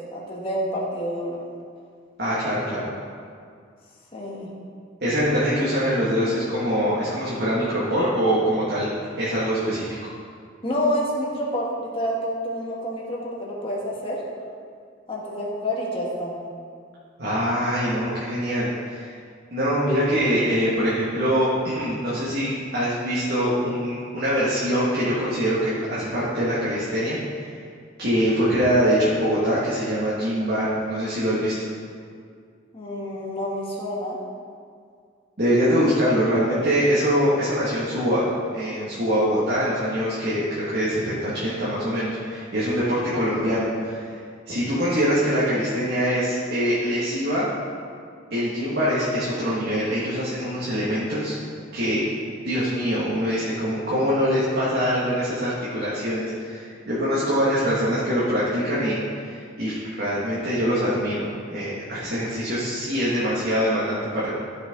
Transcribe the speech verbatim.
antes del partido. Ah, claro, claro. Sí. ¿Esa que hay que usar en los dedos es como, es como si fuera micropor o como tal es algo específico? No es micropor, literal, tú, tú mismo con micropor te lo puedes hacer antes de jugar y ya está. Ay, no, qué genial. No, mira que, eh, por ejemplo, no sé si has visto un- una versión que yo considero que hace parte de la calistenia, que fue creada de hecho en Bogotá, que se llama Gym Bar. No sé si lo has visto. Mm, no me suena. Deberías de buscarlo. Realmente eso, eso nació en Suba, en Suba, Bogotá, en los años que creo que de setenta ochenta más o menos. Y es un deporte colombiano. Si tú consideras que la calistenia es eh, lesiva, el gym bar es, es otro nivel. Ellos hacen unos elementos que, Dios mío, uno dice, como, ¿cómo no les pasa algo en esas articulaciones? Yo conozco varias personas que lo practican y, y realmente yo los admiro. Eh, ese ejercicio sí es demasiado demandante para mí.